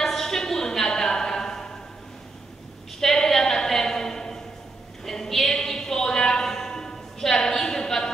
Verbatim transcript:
Szczególna data. Cztery lata temu ten wielki Polak, żarliwy patriota,